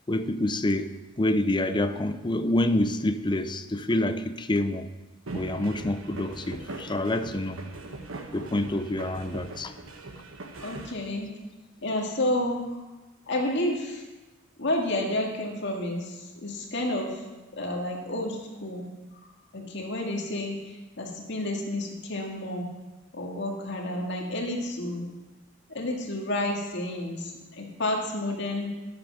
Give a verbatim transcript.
where people say, where did the idea come? wh- When we sleep less, to feel like you care more or you are much more productive. So I'd like to know your point of view around that. Okay. Yeah, so I believe where the idea came from is is kind of uh, like old school. Okay, where they say that sleeping less means to care more or work harder, like early to early to rise sayings, like part modern